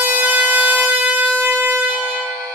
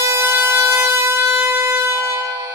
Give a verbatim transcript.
(no speech)